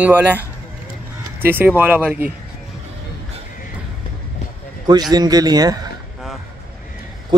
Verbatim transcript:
Ball है, तीसरी ball over की कुछ दिन के लिए।